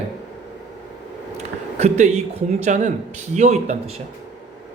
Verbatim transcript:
그때 이 공자는 비어 있다는 뜻이야.